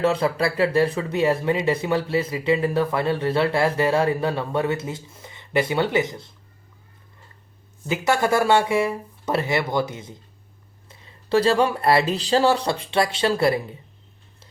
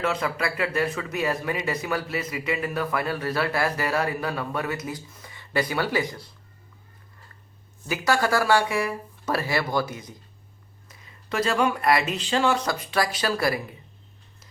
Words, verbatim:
or subtracted, there should be as many decimal places retained in the final result as there are in the number with least decimal places. दिखता खतरनाक है पर है बहुत easy. तो जब हम एडिशन और सब्सट्रैक्शन करेंगे